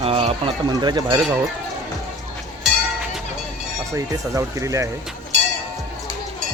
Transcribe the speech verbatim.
आपण आता मंदिराच्या बाहेरच आहोत. असं इथे सजावट केलेली आहे.